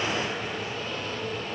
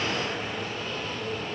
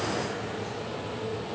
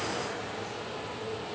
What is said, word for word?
(no speech)